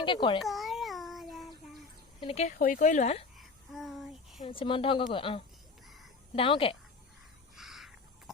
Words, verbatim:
কেনেকৈ কৰে এনেকৈ হৈ কৰি লোৱা শ্ৰীমন্ত শংকৰ কৰে অঁ ডাঙৰকৈ